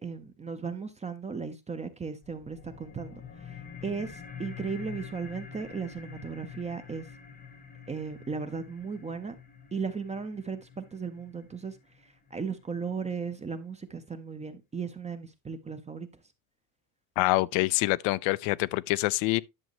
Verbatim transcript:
eh, nos van mostrando la historia que este hombre está contando. Es increíble visualmente, la cinematografía es eh, la verdad muy buena y la filmaron en diferentes partes del mundo, entonces hay los colores, la música están muy bien y es una de mis películas favoritas. Ah, ok, sí la tengo que ver, fíjate, porque es así.